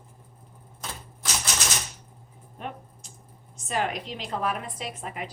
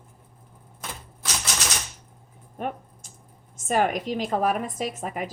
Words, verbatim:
Oh. So if you make a lot of mistakes like I just